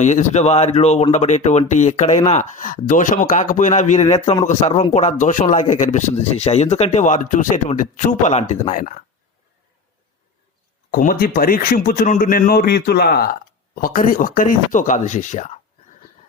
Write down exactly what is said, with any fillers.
ఎదుటివారిలో ఉండబడేటువంటి ఎక్కడైనా దోషము కాకపోయినా వీరి నేత్రములకు సర్వం కూడా దోషంలాగే కనిపిస్తుంది శిష్య. ఎందుకంటే వారు చూసేటువంటి చూపు అలాంటిది నాయన. కుమతి పరీక్షింపుచునుండు ఎన్నో రీతుల, ఒకరి ఒక్క రీతితో కాదు శిష్య,